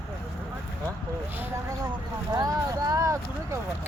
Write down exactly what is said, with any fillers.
Ha?